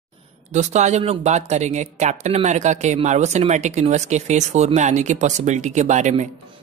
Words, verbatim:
दोस्तों आज हम लोग बात करेंगे कैप्टन अमेरिका के मार्वल सिनेमैटिक यूनिवर्स के फेज फोर में आने की पॉसिबिलिटी के बारे में।